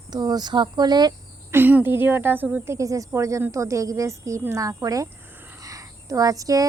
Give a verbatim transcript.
তো সকলে ভিডিওটা শুরু থেকে শেষ পর্যন্ত দেখবে, স্কিপ না করে। তো আজকে